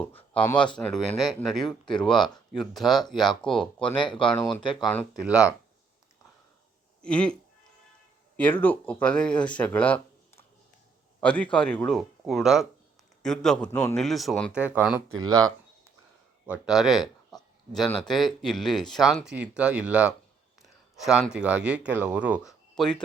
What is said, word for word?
Hamas ನಡುವೆ ನಡೆಯುತ್ತಿರುವ ಯುದ್ಧ ಯಾಕೋ ಕೊನೆಗಾಣುವಂತೆ ಕಾಣುತ್ತಿಲ್ಲ. ಈ ಎರಡು ಪ್ರದೇಶಗಳ ಅಧಿಕಾರಿಗಳು ಕೂಡ ಯುದ್ಧವನ್ನು ನಿಲ್ಲಿಸುವಂತೆ ಕಾಣುತ್ತಿಲ್ಲ. ಒಟ್ಟಾರೆ ಜನತೆ ಇಲ್ಲಿ ಶಾಂತಿಯುತ ಇಲ್ಲ. ಶಾಂತಿಗಾಗಿ ಕೆಲವರು ಪರಿತ